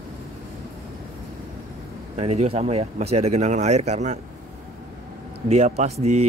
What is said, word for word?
Nah ini juga sama ya, masih ada genangan air karena dia pas di